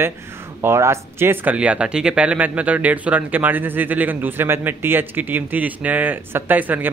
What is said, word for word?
और आज चेस कर लिया था। ठीक है, पहले मैच में तो डेढ़ सौ रन के मार्जिन से जीती, लेकिन दूसरे मैच में टी एच की टीम थी जिसने सत्ताईस रन के